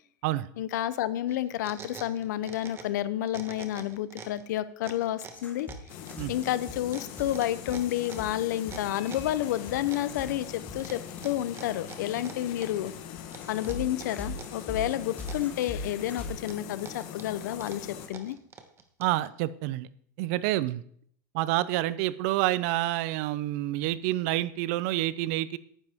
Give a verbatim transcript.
అవునండి. ఇంకా ఆ సమయంలో ఇంక రాత్రి సమయం అనగానే ఒక నిర్మలమైన అనుభూతి ప్రతి ఒక్కరిలో వస్తుంది. హ్మ్. ఇంకా అది చూస్తూ బయటుండి వాళ్ళ ఇంకా అనుభవాలు వద్దన్నా సరే చెప్తూ చెప్తూ ఉంటారు. ఇలాంటివి మీరు అనుభవించారా? ఒకవేళ గుర్తుంటే ఏదైనా ఒక చిన్న కథ చెప్పగలరా వాళ్ళు చెప్పింది? ఆ! చెప్తానండి. ఎందుకంటే మా తాతగారంటే ఎప్పుడో ఆయన ఆహ్, హ్మ్, వెయ్యిన్ని తొమ్మిది వందల తొంభై లోనో, వెయ్యిన్ని ఎనభై